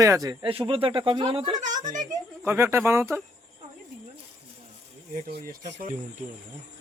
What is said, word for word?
আছে এই সুব্রত একটা কফি বানাও তো কফি একটা বানাও তো